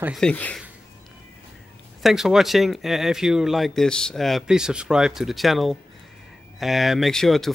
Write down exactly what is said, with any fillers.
I think. Thanks for watching. Uh, if you like this, uh, please subscribe to the channel. Uh, make sure to